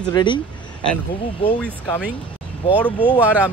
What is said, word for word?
ready and Hobu Bow is coming. Bor Bow R